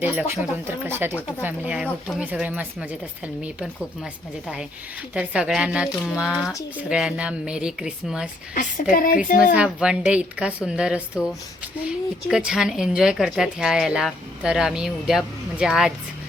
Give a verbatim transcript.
Lakshmi room तर कशात YouTube family आहे. होप तुम्ही सगळे मस्त मजेत असाल. मी पण खूप मस्त मजेत आहे. तर सगळ्यांना तुम्हा सगळ्यांना मेरी क्रिसमस. तर क्रिसमस हा वन डे इतका सुंदर असतो, इतकं छान एन्जॉय करतात ह्या याला. तर आम्ही उद्या म्हणजे आज